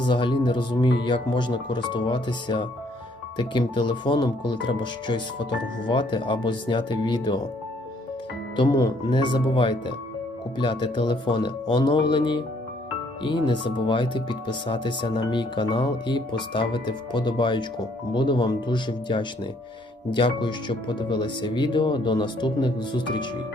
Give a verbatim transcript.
Взагалі не розумію, як можна користуватися таким телефоном, коли треба щось сфотографувати або зняти відео. Тому не забувайте купляти телефони оновлені і не забувайте підписатися на мій канал і поставити вподобайку. Буду вам дуже вдячний. Дякую, що подивилися відео. До наступних зустрічей.